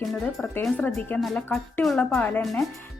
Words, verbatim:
പ്രത്യേകം ശ്രദ്ധിക്കുക. നല്ല കട്ടിയുള്ള പാൽ തന്നെ